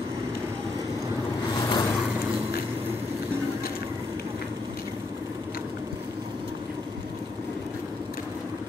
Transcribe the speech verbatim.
(no speech)